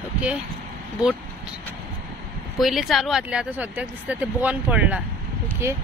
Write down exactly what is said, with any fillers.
Okay boat पहिले चालू आतले आता सद्याक दिसता ते बंद पडला. ओके